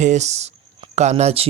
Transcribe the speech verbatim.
face कानाची